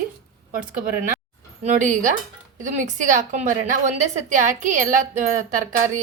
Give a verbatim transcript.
ಹೊಡ್ಸ್ಕೊಬರೋಣ. ನೋಡಿ ಈಗ ಇದು ಮಿಕ್ಸಿಗೆ ಹಾಕ್ಕೊಂಬರೋಣ. ಒಂದೇ ಸತಿ ಹಾಕಿ ಎಲ್ಲ ತರಕಾರಿ